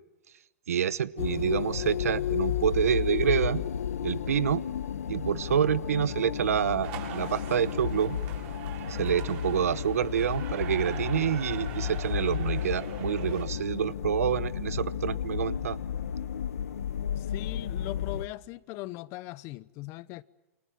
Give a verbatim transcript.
Y, ese, y digamos se echa en un pote de, de greda el pino, y por sobre el pino se le echa la, la pasta de choclo, se le echa un poco de azúcar, digamos, para que gratine y, y se echa en el horno y queda muy rico. No sé si tú lo has probado en, en esos restaurantes que me comentabas. Sí, lo probé así, pero no tan así. Tú sabes que